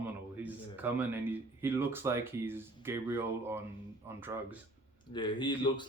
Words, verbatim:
phenomenal. He's yeah. coming and he he looks like he's Gabriel on on drugs. Yeah, he looks